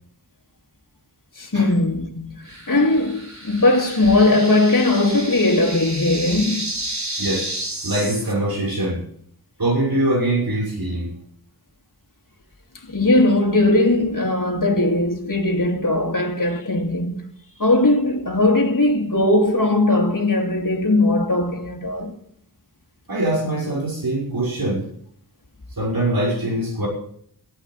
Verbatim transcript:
Hmm. And but small effort can also create a big healing. Yes, like this conversation. Talking to you again feels healing. You know, during uh, the days we didn't talk, I kept thinking, how did how did we go from talking every day to not talking at all? I ask myself the same question. Sometimes life changes quite.